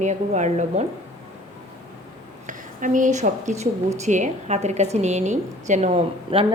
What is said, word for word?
ধনিয়া গুঁড়ো আর লবণ। আমি সব কিছু গুছিয়ে হাতের কাছে নিয়ে নিই যেন রান্না